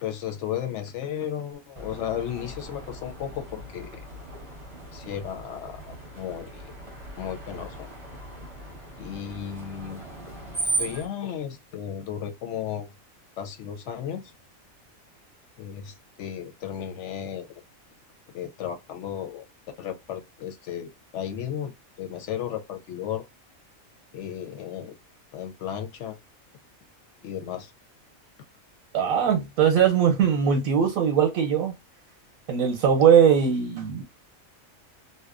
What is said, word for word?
Pues estuve de mesero, o sea, al inicio sí me costó un poco porque sí era muy, muy penoso. Y pues ya, este, duré como casi dos años. Este, terminé eh, trabajando de repart- este, ahí mismo, de mesero, repartidor, eh, en plancha y demás. Ah, entonces eras muy multiuso, igual que yo. En el Subway